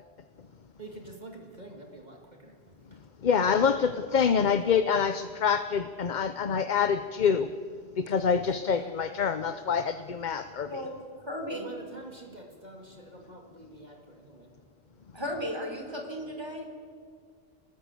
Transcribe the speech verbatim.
Well, you could just look at the thing, that'd be a lot quicker. Yeah, I looked at the thing and I did, and I subtracted, and I, and I added Jew, because I had just taken my turn. That's why I had to do math, Herbie. Well, Herbie. By the time she gets done, it'll probably be accurate anyway. Herbie, are you cooking today?